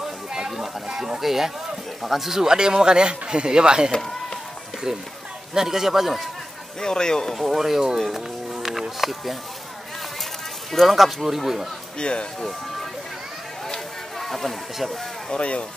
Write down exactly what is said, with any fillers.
Pagi-pagi makan es krim, oke ya. Makan susu, ada yang mau makan ya? Ya Pak. Es krim. Nah, dikasih apa lagi Mas? Ini Oreo. Oh, Oreo. Oh, sip ya. Udah lengkap sepuluh ribu ya Mas? Iya. Tuh. Apa nih? Dikasih apa? Oreo.